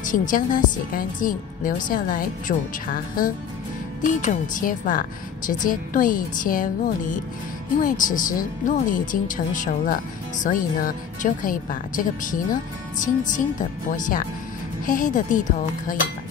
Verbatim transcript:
请将它洗干净，留下来煮茶喝。第一种切法，直接对切酪梨，因为此时酪梨已经成熟了，所以呢，就可以把这个皮呢轻轻的剥下，黑黑的蒂头可以把